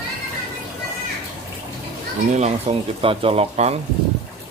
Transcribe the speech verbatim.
Ini langsung kita colokkan.